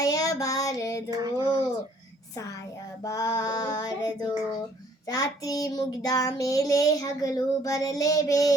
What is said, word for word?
ಸಾಯಬಾರದು ಸಾಯಬಾರದು ರಾತ್ರಿ ಮುಗಿದ ಮೇಲೆ ಹಗಲು ಬರಲೇಬೇಕು.